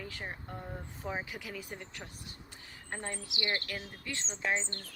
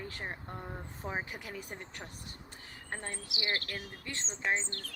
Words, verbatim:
of for Kilkenny Civic Trust, and I'm here in the beautiful gardens